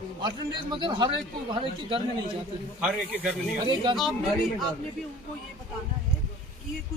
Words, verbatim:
attendance मगर हर एक को हर एक के घर में नहीं जाती, हर एक के घर में नहीं, हर एक घर आपने भी, आपने भी उनको ये बताना है कि